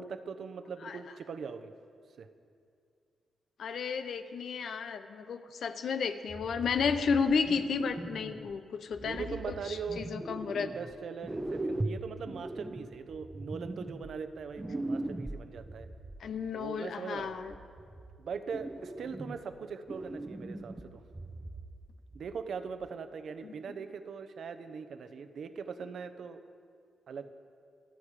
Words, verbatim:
तक तो तुम मतलब बिल्कुल चिपक जाओगी उससे। अरे देखनी है यार, मेरे को सच में देखनी है वो, और मैंने शुरू भी की थी बट नहीं, वो कुछ होता है ना कि बता रही हो चीजों का मुहूर्त। ये तो मतलब मास्टरपीस है, तो नोलन तो जो बना देता है भाई वो मास्टरपीस ही बन जाता है। नोल हाँ, बट स्टिल तुम्हें सब कुछ एक्सप्लोर करना चाहिए मेरे हिसाब से। तो देखो क्या तुम्हें पसंद आता है, यानी बिना देखे तो शायद ही नहीं करना चाहिए, देख के पसंद ना है तो अलग